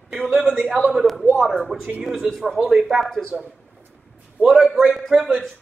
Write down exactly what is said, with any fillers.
You live in the element of water, which he uses for holy baptism. What a great privilege